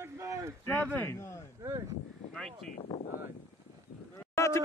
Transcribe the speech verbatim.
Seven. Nineteen. Nine.